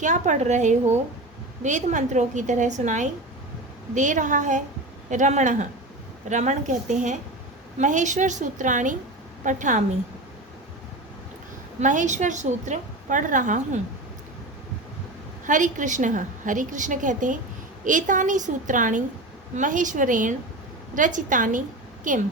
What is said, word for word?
क्या पढ़ रहे हो? वेद मंत्रों की तरह सुनाई दे रहा है। रमणः, रमण कहते हैं महेश्वर सूत्राणि पठामि, महेश्वर सूत्र पढ़ रहा हूँ। हरि कृष्णः, हरि कृष्ण कहते हैं एतानि सूत्राणि महेश्वरेण रचितानि किम,